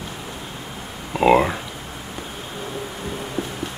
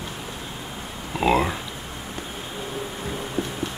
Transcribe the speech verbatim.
or